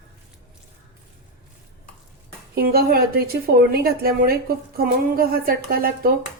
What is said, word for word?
हिंग हळदीची फोडणी घातल्यामुळे खूप खमंग हा चटका लागतो